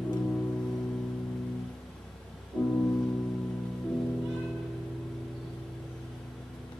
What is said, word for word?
(no speech)